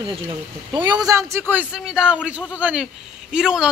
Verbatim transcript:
해주려고 했대. 동영상 찍고 있습니다. 우리 소소사님 이러고 나